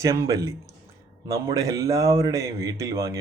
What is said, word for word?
ചെമ്പല്ലി നമ്മുടെ എല്ലാവരുടെയും വീട്ടിൽ വാങ്ങിയ